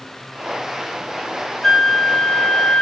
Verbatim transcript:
(no speech)